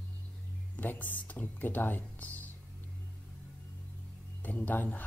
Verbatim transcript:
wächst und gedeiht, denn dein